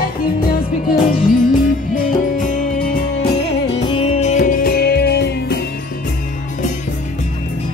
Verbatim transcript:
Just because you